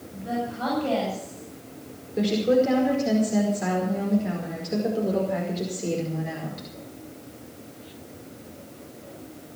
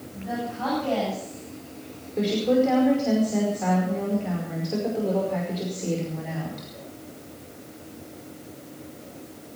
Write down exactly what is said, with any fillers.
The caucus. So she put down her ten cents silently on the counter and took up the little package of seed and went out.